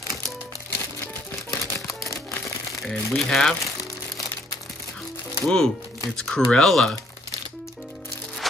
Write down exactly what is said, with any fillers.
And we have, ooh, it's Cruella.